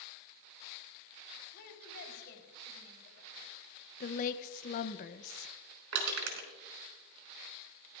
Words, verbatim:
The lake slumbers.